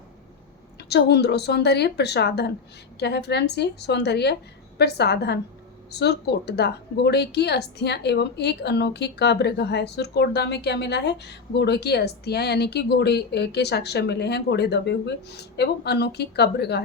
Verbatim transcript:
चहुंद्रो सौंदर्य प्रसाधन, क्या है फ्रेंड्स ये सौंदर्य प्रसाधन। सुरकोटदा घोड़े की अस्थियां एवं एक अनोखी काब्रगाह है। सुरकोटदा में क्या मिला है, घोड़े की अस्थियां यानी कि घोड़े के साक्ष्य मिले हैं, घोड़े दबे हुए एवं अनोखी कब्रगाह।